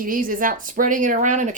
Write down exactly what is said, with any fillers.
He's out spreading it around in a